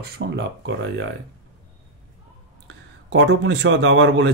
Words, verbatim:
দর্শন লাভ করা যায়। কঠোপনিষদ আবার বলে